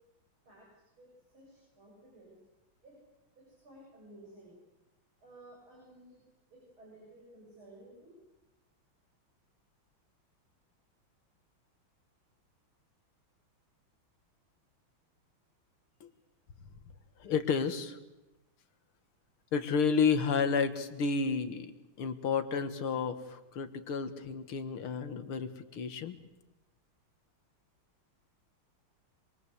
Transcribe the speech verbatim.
facts with such confidence, it it's quite amazing. Uh, and it's a little concerning too. It is. It really highlights the importance of critical thinking and verification.